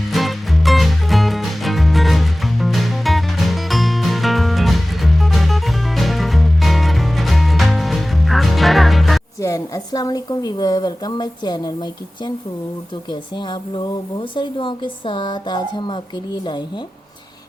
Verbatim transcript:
अस्सलाम वालेकुम Weaver, welcome my channel my kitchen food. तो कैसे हैं आप लोग? बहुत सारी दुआओं के साथ आज हम आपके लिए लाए हैं